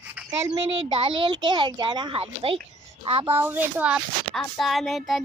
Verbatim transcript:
कल मैंने डाले थे हर जाना हाथ भाई, आप आओगे तो आप आता नहीं था।